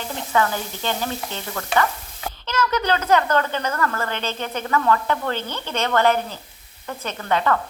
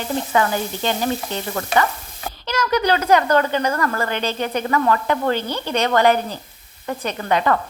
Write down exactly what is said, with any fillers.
Mix ആവുന്ന രീതിക്ക് തന്നെ മിക്സ് ചെയ്ത് കൊടുക്കാം. ഇനി നമുക്ക് ഇതിലോട്ട് ചേർത്ത് കൊടുക്കേണ്ടത് നമ്മൾ റെഡിയാക്കി വെച്ചേക്കുന്ന മുട്ട പുഴുങ്ങി ഇതേപോലെ അരിഞ്ഞ് വെച്ചേക്കുന്നതാ കേട്ടോ.